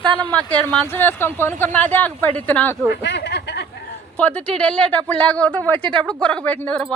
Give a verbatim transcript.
మాకు మంచం వేసుకొని కొనుక్కున్న అదే ఆకుపడిద్ది నాకు పొద్దుటీడు వెళ్ళేటప్పుడు లేకపోతే వచ్చేటప్పుడు గురక పెట్టిన